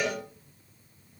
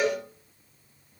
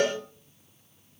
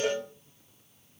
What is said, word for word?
(no speech)